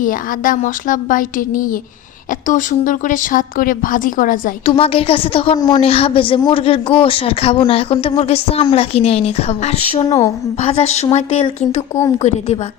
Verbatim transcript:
আদা মশলা বাইটে নিয়ে এত সুন্দর করে স্বাদ করে ভাজি করা যায়। তোমাদের কাছে তখন মনে হবে যে মুরগির গোশ আর খাবো না, এখন তো মুরগির চামড়া কিনে এনে খাবো। আর শোনো, ভাজার সময় তেল কিন্তু কম করে দিবা,